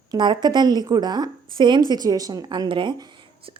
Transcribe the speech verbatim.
ನರಕದಲ್ಲಿ ಕೂಡ same situation. ಅಂದರೆ